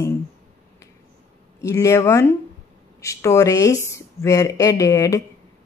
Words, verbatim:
eleven stories were added